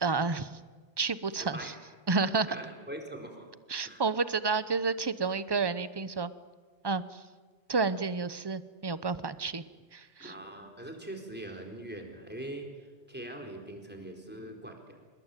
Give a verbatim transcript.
呃，去不成。为什么？我不知道，就是其中一个人一定说，嗯、突然间有事没有办法去。啊，可是确实也很远啊，因为 K L 离槟城也是怪的。